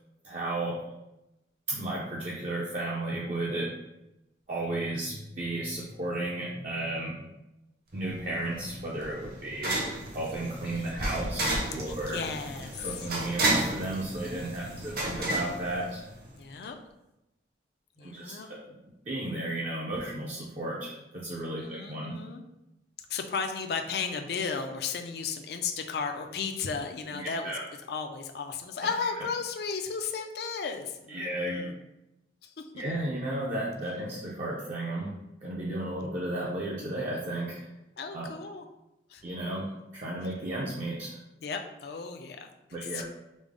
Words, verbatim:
how my particular family would always be supporting um, new parents, whether it would be helping clean the house or cooking Yes. meals for them so they didn't have to think about that. Yep. And just uh, Yep. being there, you know, emotional support. That's a really big one. hmm Surprising you by paying a bill or sending you some Instacart or pizza, you know, that was Yeah. is always awesome. It's like, oh, groceries, who sent this? Yeah, yeah, you know that that Instacart thing. I'm gonna be doing a little bit of that later today, I think. Oh, Uh, cool. you know, trying to make the ends meet. Yep. Oh, yeah. But yeah,